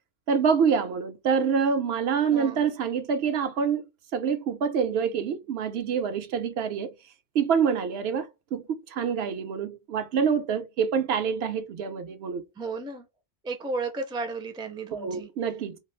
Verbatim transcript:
तर बघूया म्हणून. तर अ, मला हां. नंतर सांगितलं, की ना आपण सगळी खूपच एन्जॉय केली. माझी जी वरिष्ठ अधिकारी आहे, ती पण म्हणाली, "अरे वाह! तू खूप छान गायली म्हणून. वाटलं नव्हतं हे पण टॅलेंट आहे तुझ्यामध्ये म्हणून." हो ना. एक ओळखच वाढवली त्यांनी हो, तुमची. नक्कीच.